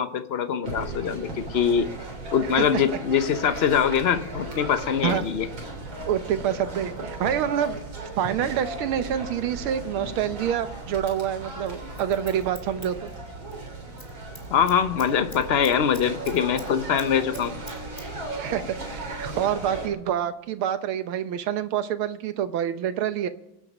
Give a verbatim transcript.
वहाँ पे थोड़ा तो उदास हो जाओगे क्योंकि उत मतलब जि जिस हिसाब से जाओगे ना उतनी पसंद नहीं हाँ, आएगी ये। उतनी पसंद नहीं भाई मतलब फाइनल डेस्टिनेशन सीरीज से एक नॉस्टैल्जिया जुड़ा हुआ है मतलब अगर मेरी बात समझो तो। हाँ हाँ मुझे पता है यार मुझे क्योंकि मैं खुद फैन रह चुका हूँ। और बाकी बाकी बात रही भाई मिशन इम्पॉसिबल की तो भाई लिटरली